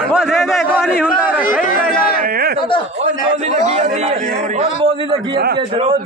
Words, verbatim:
ਉਹ ਦੇ ਦੇ ਕੋਈ ਨਹੀਂ ਹੁੰਦਾ ਸਹੀ ਹੈ ਯਾਰ ਉਹ ਬੋਲੀ ਲੱਗੀ ਜਾਂਦੀ ਹੈ ਉਹ ਬੋਲੀ ਲੱਗੀ ਜਾਂਦੀ ਹੈ